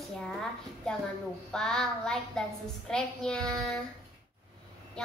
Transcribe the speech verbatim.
ya. Jangan lupa like dan subscribe-nya.